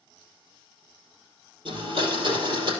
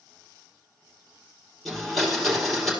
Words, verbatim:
(no speech)